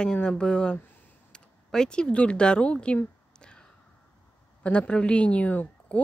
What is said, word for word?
было пойти вдоль дороги по направлению к